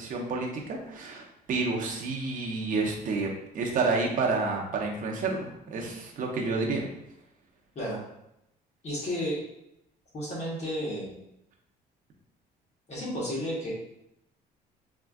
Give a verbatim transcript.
decisión política, pero sí este, estar ahí para, para influenciarlo, es lo que yo diría. Claro. Y es que justamente es imposible que